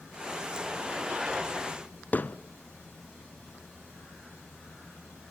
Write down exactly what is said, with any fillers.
(no speech)